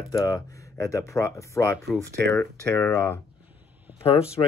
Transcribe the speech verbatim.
at the at the fraud-proof tear tear uh, purse right